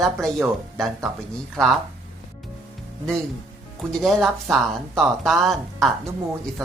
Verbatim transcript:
และประโยชน์ดังต่อไปนี้ครับ หนึ่ง. คุณจะได้รับสารต่อต้านอนุมูลอิส